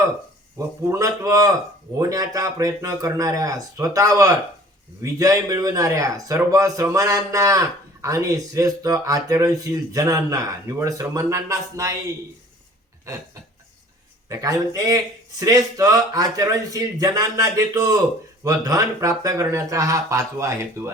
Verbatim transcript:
व पूर्णत्व होण्याचा प्रयत्न करणाऱ्या, स्वतःवर विजय मिळवणाऱ्या सर्व श्रमणांना आणि श्रेष्ठ आचरणशील जनांना, निवड श्रमणांनाच नाही तर काय म्हणते, श्रेष्ठ आचरणशील जनांना देतो व धन प्राप्त करण्याचा हा पाचवा हेतू आहे.